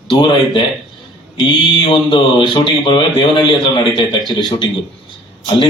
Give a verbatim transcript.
ದೂರ ಇದ್ದೆ. ಈ ಒಂದು ಶೂಟಿಂಗ್ ಬರುವಾಗ ದೇವನಹಳ್ಳಿ ಹತ್ರ ನಡೀತಾ ಇತ್ತು ಆಕ್ಚುಲಿ ಶೂಟಿಂಗು. ಅಲ್ಲಿ